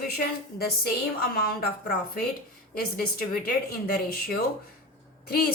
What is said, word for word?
the same amount of profit is distributed in the ratio three